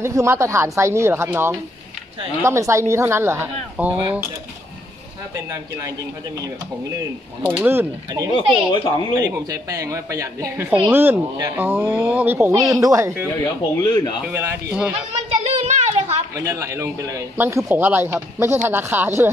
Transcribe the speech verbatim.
นี่คือมาตรฐานไซส์นี้เหรอครับน้องใช่ต้องเป็นไซส์นี้เท่านั้นเหรอฮะอ๋อถ้าเป็นน้ำกีฬาจริงเขาจะมีแบบผงลื่นผงลื่นอันนี้โอ้โหสองลูกอันนี้ผมใช้แป้งว่าประหยัดดิผงลื่นอ๋อมีผงลื่นด้วยเดี๋ยวเดี๋ยวผงลื่นเหรอคือเวลาดีมันจะลื่นมากเลยครับมันจะไหลลงไปเลยมันคือผงอะไรครับไม่ใช่ธนาคารใช่ไหม